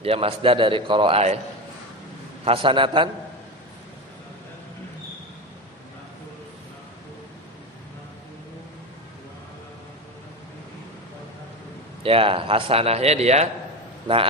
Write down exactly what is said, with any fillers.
Ya, masdar dari qara'a ya. Hasanatan ya, hasanahnya dia nah